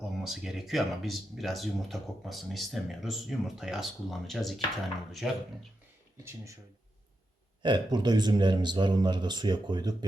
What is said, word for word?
olması gerekiyor ama biz biraz yumurta kokmasını istemiyoruz. Yumurtayı az kullanacağız. iki tane olacak. İçini şöyle. Evet, burada üzümlerimiz var. Onları da suya koyduk.